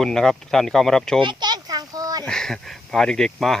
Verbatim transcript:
คุณนะครับทุกท่านที่เข้ามารับชมแจ้งสังพรพาเด็กๆมา